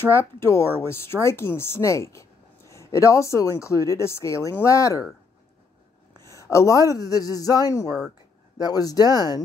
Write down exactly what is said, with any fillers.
trapdoor with striking snake. It also included a scaling ladder. A lot of the design work that was done